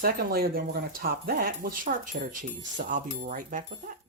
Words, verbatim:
Second layer, then we're going to top that with sharp cheddar cheese. So I'll be right back with that.